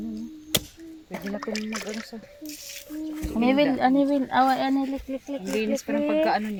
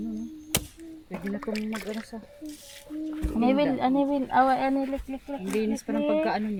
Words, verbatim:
Pwede na itong mag-ano sa... Aniwil, aniwil, awa, anilik, lik, lik, lik. Ang linis pa ng pagkaano niya.